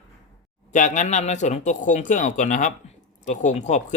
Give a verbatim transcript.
จากนั้นนำในส่วนของตัวโครงเครื่องออกก่อนนะครับตัวโครงครอบเครื่อง